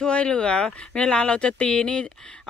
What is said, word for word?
ถ้วยเหลือเวลาเราจะตีนี่